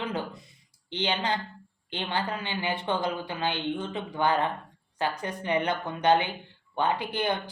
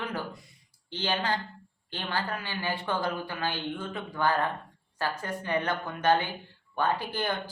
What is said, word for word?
ఉండు ఈ అన్న ఈ మాత్రం నేను నేర్చుకోగలుగుతున్నా ఈ యూట్యూబ్ ద్వారా సక్సెస్ని ఎలా పొందాలి వాటికి